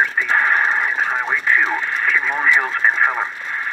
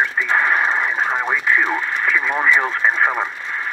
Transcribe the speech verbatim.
Interstate and Highway two, Kimon Hills and Felon.